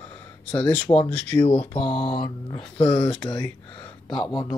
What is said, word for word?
So this one's due up on Thursday. That one